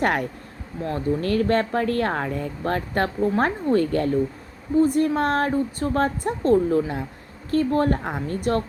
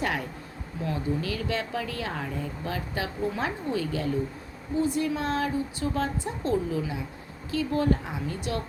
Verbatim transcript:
মিথ্যায়। মদনের ব্যাপারে আর একবার তা প্রমাণ হয়ে গেল। বুঝে মা আর উচ্চ বাচ্চা করল না। কেবল আমি যখন